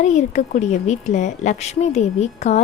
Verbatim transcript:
இருக்கக்கூடிய வீட்டில் லக்ஷ்மி தேவி கால்